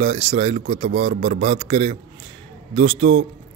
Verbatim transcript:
Israel को तबाह और बर्बाद करे। दोस्तों